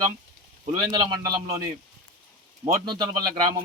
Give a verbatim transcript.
పులివెందుల మండలంలోని మోట్నుతనపల్లె గ్రామం